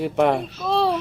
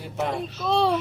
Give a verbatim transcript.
Sige pa.